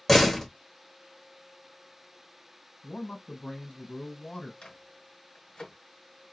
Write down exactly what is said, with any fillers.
Warm up the brains with a little water.